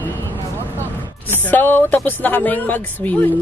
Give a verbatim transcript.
So, tapos na kaming mag-swim.